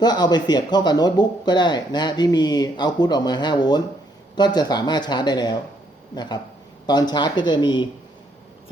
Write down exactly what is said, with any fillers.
ก็เอาไปเสียบเข้ากับโน้ตบุ๊กก็ได้นะฮะที่มีเอาท์พุตออกมาห้าโวลต์ก็จะสามารถชาร์จได้แล้วนะครับตอนชาร์จก็จะมี